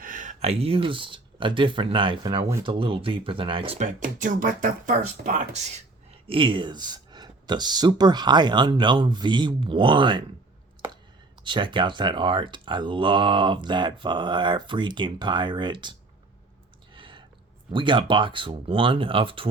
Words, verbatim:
I used a different knife and I went a little deeper than I expected to, but the first box is the Super High Unknown V one. Check out that art. I love that freaking pirate. We got box one of twenty.